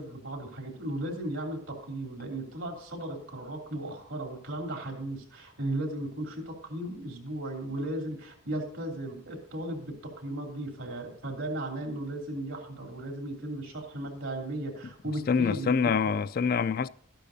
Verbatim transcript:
بعض الحاجات انه لازم يعمل تقييم، لان طلعت صدرت قرارات مؤخره والكلام ده حديث ان لازم يكون في تقييم اسبوعي ولازم يلتزم الطالب بالتقييمات دي. ف- فده معناه انه لازم يحضر ولازم يتم شرح ماده علميه، استنى وبالتالي استنى استنى يا عم حسن،